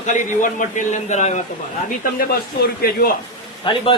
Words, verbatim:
ખાલી રિવોન મટીરિયલ ની અંદર આવ્યા તમારે આ બી તમને બસો રૂપિયા જુઓ ખાલી બસ